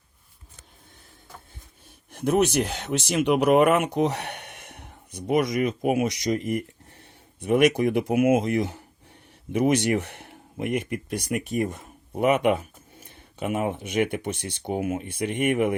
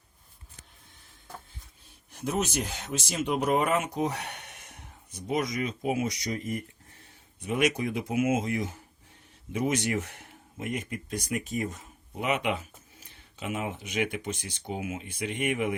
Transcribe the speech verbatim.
Друзі, усім доброго ранку. З Божою допомогою і з великою допомогою друзів, моїх підписників, Влада, канал Жити по сільському, і Сергій Великий.